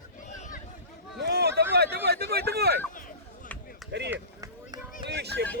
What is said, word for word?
Ну, давай, давай, давай, давай! Карин, выше,